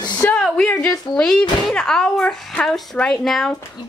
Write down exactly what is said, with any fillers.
So we are just leaving our house right now.